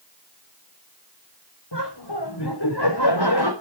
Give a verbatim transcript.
(no speech)